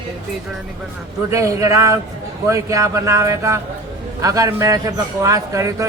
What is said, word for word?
नहीं बनना तुझे हिजड़ा कोई क्या बनावेगा। अगर मैं से बकवास करी तो